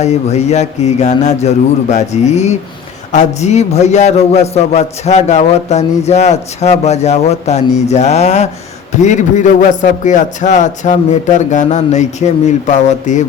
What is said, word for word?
ये भैया की गाना जरूर बाजी। अजी भैया रउआ सब अच्छा गावतानी जा, अच्छा बजावतानी जा, फिर भी रउआ सबके अच्छा अच्छा मेटर गाना नइखे मिल पावते